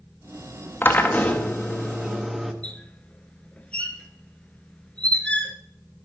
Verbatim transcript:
(no speech)